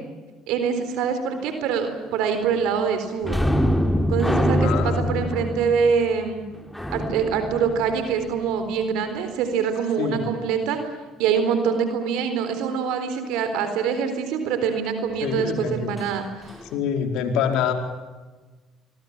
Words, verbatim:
en ese, ¿sabes por qué? Pero por ahí, por el lado de sur. ¿Conoces esa que pasa por enfrente de Ar- eh, Arturo Calle, que es como bien grande? Se cierra como una Sí, completa y hay un montón de comida y no, eso uno va, dice que a, a hacer ejercicio, pero termina comiendo después ejercicio. empanada. Sí, de empanada.